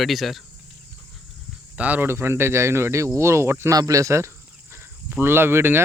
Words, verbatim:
அடி சார். தார் road frontage ஐநூறு அடி. ஊரை ஒட்டினாப்லே சார். ஃபுல்லாக வீடுங்க.